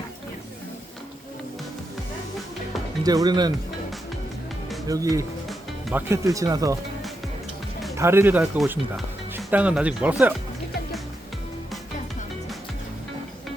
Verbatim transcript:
이제 우리는 여기 마켓을 지나서 다리를 갈 것입니다. 식당은 아직 멀었어요.